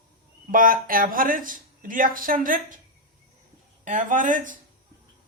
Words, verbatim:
বা average reaction rate average